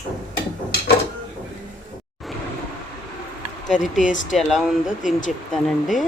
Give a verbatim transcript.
Curry taste ఎలా ఉందో తిని చెప్తానండి.